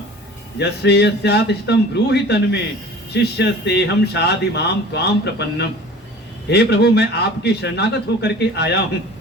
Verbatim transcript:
यश्रेयस्यातिष्ठं ब्रूहि तन्मे शिष्यस्तेहं शाधि मां त्वां प्रपन्नम। हे प्रभु, मैं आपके शरणागत होकर के आया हूँ,